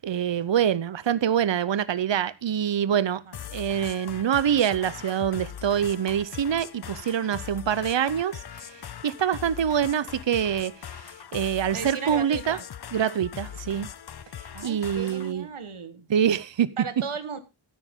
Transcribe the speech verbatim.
eh, buena, bastante buena, de buena calidad. Y bueno, eh, no había en la ciudad donde estoy medicina y pusieron hace un par de años y está bastante buena, así que eh, al ser pública, gratuita, gratuita sí. Ay, y sí, para todo el mundo.